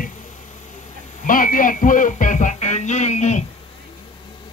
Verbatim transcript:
Madi atuwe pesa enyingu.